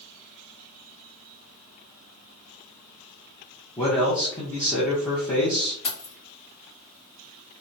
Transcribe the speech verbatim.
What else can be said of her face?